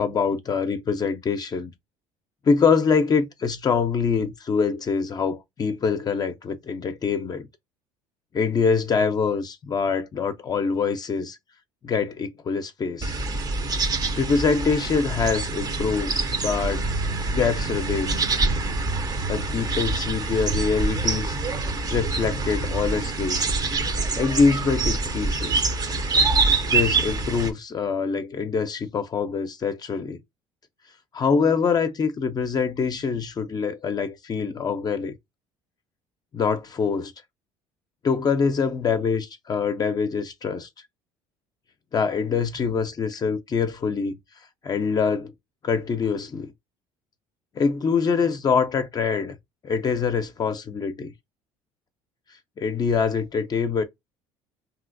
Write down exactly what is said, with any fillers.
about the representation because like it strongly influences how people connect with entertainment. India is diverse, but not all voices get equal space. Representation has improved, but gaps remain, and people see their realities reflected honestly. Engagement increases. This improves uh, like industry performance naturally. However, I think representation should le- uh, like feel organic, not forced. Tokenism damaged uh, damages trust. The industry must listen carefully and learn continuously. Inclusion is not a trend, it is a responsibility. India's entertainment